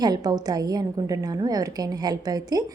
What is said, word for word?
Help అవుతాయి అనుకుంటున్నాను. ఎవరికైనా హెల్ప్ అయితే